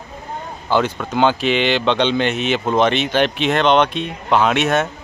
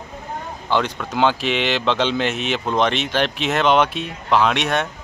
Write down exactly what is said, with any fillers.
और इस प्रतिमा के बगल में ही ये फुलवारी टाइप की है, बाबा की पहाड़ी है।